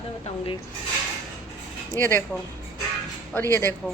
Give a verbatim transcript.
मैं बताऊंगी। ये देखो और ये देखो,